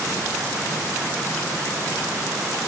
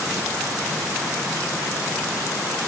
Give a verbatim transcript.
(no speech)